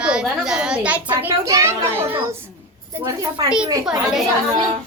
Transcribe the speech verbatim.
दोघांना करून दे.